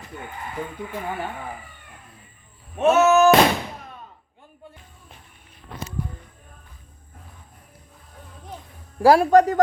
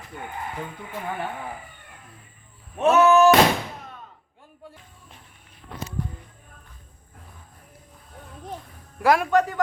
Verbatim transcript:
ठेवतो पण हा ना. ओ गणपती